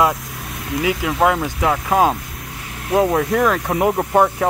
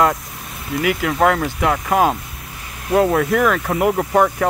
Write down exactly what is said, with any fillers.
unique environments dot com. Well, we're here in Canoga Park, California.